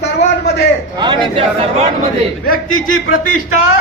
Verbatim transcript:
सर्वांमध्ये आणि त्या सर्वांमध्ये व्यक्तीची प्रतिष्ठा